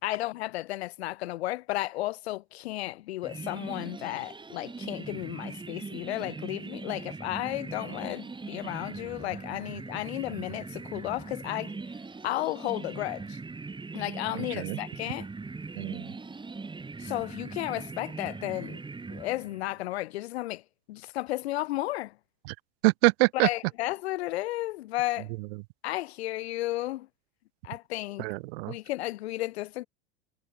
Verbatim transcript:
I don't have that, then it's not going to work. But I also can't be with someone that like can't give me my space either. Like leave me. Like if I don't want to be around you, like I need I need a minute to cool off because I I'll hold a grudge. Like I'll need a second. So if you can't respect that, then it's not going to work. You're just gonna make just gonna piss me off more. Like that's what it is. But yeah. I hear you. I think we can agree to disagree.